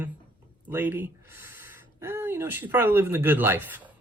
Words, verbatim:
lady. Well, you know, she's probably living the good life.